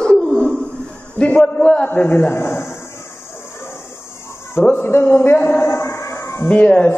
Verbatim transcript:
Dibuat-buat dia bilang. Terus kita ngomong dia biasa